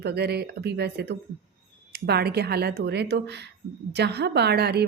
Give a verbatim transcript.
वगैरह अभी वैसे तो बाढ़ के हालात हो रहे हैं, तो जहाँ बाढ़ आ रही है